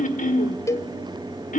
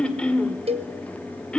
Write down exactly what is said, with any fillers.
(no speech)